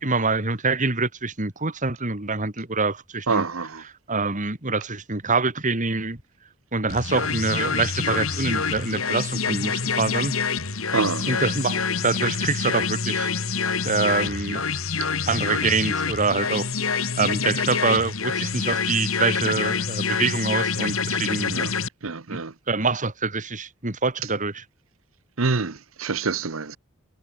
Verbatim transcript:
immer mal hin und her gehen würde zwischen Kurzhanteln und Langhanteln oder zwischen, ähm, oder zwischen Kabeltraining. Und dann hast du auch eine leichte Variation in der, in der Belastung von den Muskelfasern. Und das macht, dadurch kriegst du halt auch wirklich ähm, andere Gains oder halt auch ähm, der Körper ruht sich nicht auf die gleiche äh, Bewegung aus und deswegen ja, ja. Äh, machst du tatsächlich einen Fortschritt dadurch. Hm, ich verstehe, was du meinst.